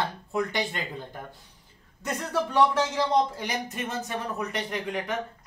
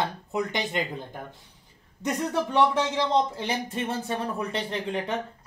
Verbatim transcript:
voltage regulator. This is the block diagram of L M three one seven voltage regulator.